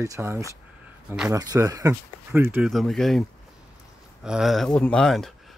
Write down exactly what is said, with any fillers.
times I'm gonna have to redo them again. Uh, I wouldn't mind.